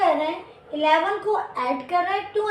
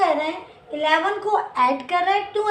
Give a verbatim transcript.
eleven को add कर रहा है टू